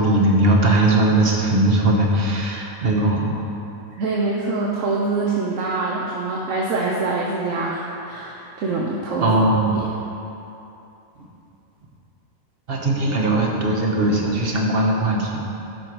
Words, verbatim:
你的，你要待算个十算的那种。对，没错，投资挺大的，什么 S S S 呀这种投资行业。哦，那今天也聊了很多这个兴趣相关的话题。